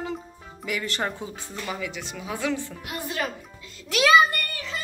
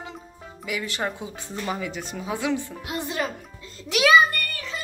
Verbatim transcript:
Baby Shark olup sizi mahvedeceğiz şimdi. Hazır mısın? Hazırım. Dünyanın en iyi